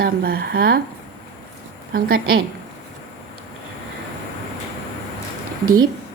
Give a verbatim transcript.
tambah H pangkat N. Di